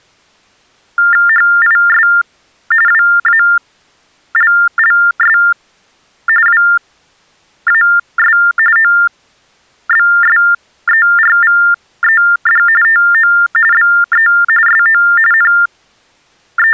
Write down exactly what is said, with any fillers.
(no speech)